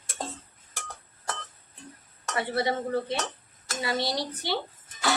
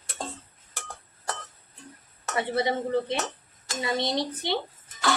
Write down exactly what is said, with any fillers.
কাজু বাদামগুলোকে নামিয়ে নিচ্ছি।